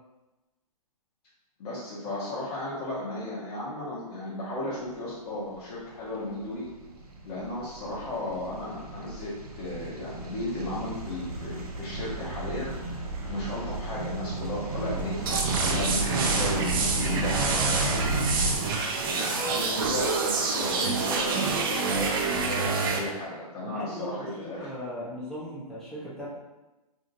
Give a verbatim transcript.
بس فصراحة يعني طلع معايا يعني يا عم، انا يعني بحاول اشوف يا اسطى شركة حلوة لمديولي، لان انا الصراحة انا انا زهقت. آه، يعني بيئة العمل في ال- في في الشركة حاليا مش الطف حاجة، الناس كلها طالع عينيها، الناس مش اي حاجة، فانا ايوه الصراحة بص، انت النظام بتاع الشركه